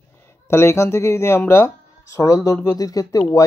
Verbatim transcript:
তাহলে এখান থেকে যদি আমরা সরল দৈর্ঘ্যটির ক্ষেত্রে y